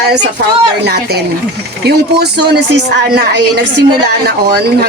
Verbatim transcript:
sa founder natin. Yung puso ni Sis Ana ay nagsimula noon